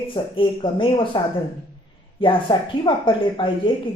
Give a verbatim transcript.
एकमेव साधन यासाठी वापरले पाहिजे की